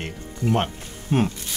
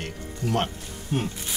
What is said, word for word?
うまい。うん。